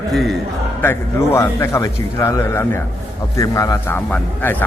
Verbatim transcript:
ที่ได้รู้ว่าได้เข้าไปชิงชนะเลิศแล้วเนี่ยเราเตรียมงานมาสามวันไอ้